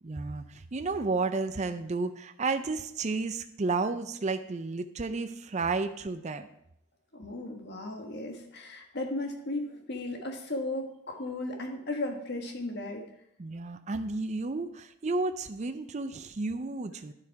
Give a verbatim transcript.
Yeah, you know what else I'll do? I'll just chase clouds, like literally fly through them. Oh wow, yes. That must be feel uh, so cool and refreshing, right? Yeah, and you, you would swim through huge